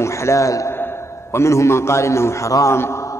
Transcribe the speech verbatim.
حلال ومنهم من قال إنه حرام